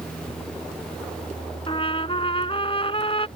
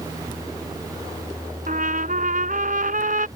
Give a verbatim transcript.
(no speech)